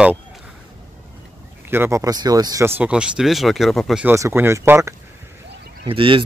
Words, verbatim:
Кира попросилась, сейчас около шести вечера, Кира попросилась в какой-нибудь парк, где есть